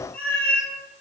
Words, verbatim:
(no speech)